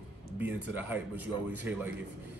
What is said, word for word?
be into the hype, but you always hear like if